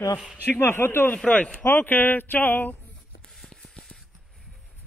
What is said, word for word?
Ja. Schick mal ein Foto und Preis. Okay, ciao.